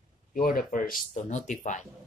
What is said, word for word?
you're the first to notify